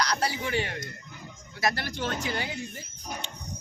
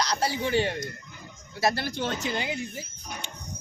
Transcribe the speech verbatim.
তাড়াতাড়ি করে যাবে, তার জন্য চোর হচ্ছে না দিতে।